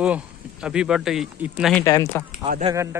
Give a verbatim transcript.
तो अभी बट इतना ही टाइम था, आधा घंटा